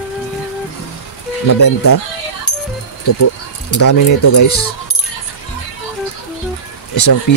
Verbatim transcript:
mabenta. Ito po, ang dami nito guys. Isang piso